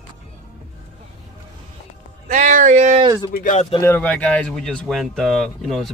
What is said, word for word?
There he is. We got the little guy, guys. We just went, uh, you know, it's